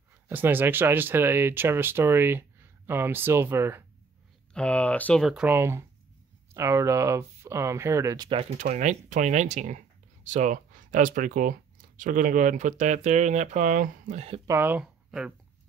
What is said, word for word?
That's nice. Actually, I just hit a Trevor Story um, silver, uh, silver chrome out of um, Heritage back in twenty nineteen. So that was pretty cool. So we're going to go ahead and put that there in that pile, hit pile, or